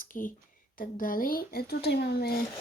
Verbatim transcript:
i tak dalej. Tutaj mamy